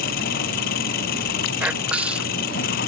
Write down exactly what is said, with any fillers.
X